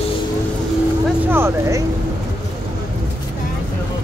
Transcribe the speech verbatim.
Where's Charlie?